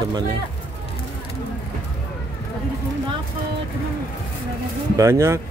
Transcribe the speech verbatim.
temannya. Banyak